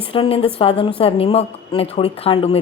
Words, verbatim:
મિશ્રણની અંદર સ્વાદ અનુસાર નિમક અને થોડી ખાંડ ઉમેરી